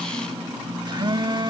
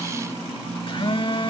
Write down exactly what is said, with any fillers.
(no speech)